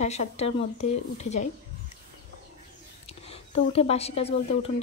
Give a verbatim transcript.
সাড়ে সাতটার মধ্যে উঠে যাই। তো উঠে বাসি কাজ বলতে উঠোনটা